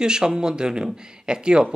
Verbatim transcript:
সম্বোধনীয় একে অপর